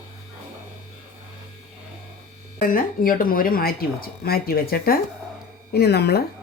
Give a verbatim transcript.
ഇങ്ങോട്ട് മോര് മാറ്റി വെച്ചു മാറ്റി വെച്ചിട്ട് ഇനി നമ്മൾ